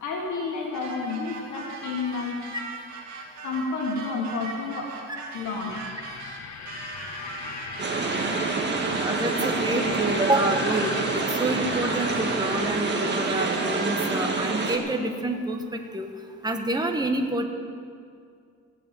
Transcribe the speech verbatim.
I feel like I have been stuck in my comfort zone for too long. Uh, that's a great thing, but uh, right. It's so important to ground and remember our parents uh, and take a different perspective. As there are any